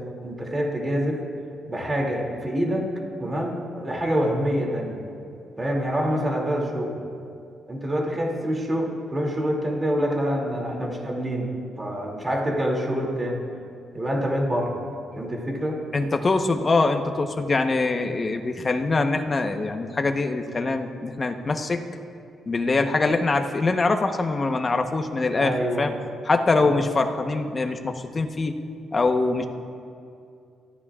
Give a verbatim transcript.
انت خايف تجازف بحاجه في ايدك تمام لحاجه وهميه تانيه، فاهم؟ يعني واحد مثلا هتغير الشغل، انت دلوقتي خايف تسيب الشغل تروح الشغل التاني ده يقول لك لا لا، احنا مش قابلين، فمش عارف ترجع للشغل التاني، يبقى انت بقيت بره. فهمت الفكره؟ انت تقصد اه انت تقصد يعني بيخلينا ان احنا يعني الحاجه دي بتخلينا ان احنا نتمسك باللي هي الحاجه اللي احنا عارفين اللي نعرفه احسن من ما نعرفوش من الاخر، فاهم؟ ايوه حتى لو مش فرحانين مش مبسوطين فيه او مش